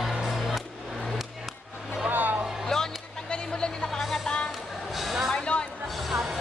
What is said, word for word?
Wow. Lon, tanggalin mo lang yung nakakata. Marlon.